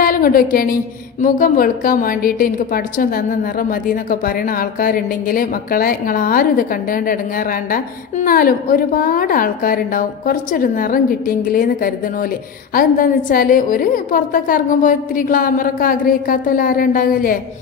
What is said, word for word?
എന്നാലും കൊണ്ടൊക്കെയാണ് ഈ മുഖം വെളുക്കാൻ വേണ്ടിയിട്ട് എനിക്ക് പഠിച്ചോ തന്ന നിറം മതി എന്നൊക്കെ പറയുന്ന ആൾക്കാരുണ്ടെങ്കിൽ മക്കളെ നിങ്ങൾ ആരും ഇത് കണ്ടുകൊണ്ട് ഇടങ്ങാറാണ്ട. എന്നാലും ഒരുപാട് ആൾക്കാരുണ്ടാവും കുറച്ചൊരു നിറം കിട്ടിയെങ്കിലേ എന്ന് കരുതണോല്. അതെന്താണെന്ന് വെച്ചാൽ ഒരു പുറത്തൊക്കെ ഇറങ്ങുമ്പോൾ ഇത്തിരി ഗ്ലാമറൊക്കെ ആഗ്രഹിക്കാത്തവരാരും ഉണ്ടാകില്ലേ.